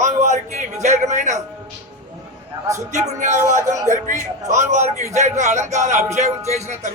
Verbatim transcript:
స్వామివారికి విశేషమైన శుద్ధి పుణ్యాలవాచనం జరిపి స్వామివారికి విశేష అలంకార అభిషేకం చేసిన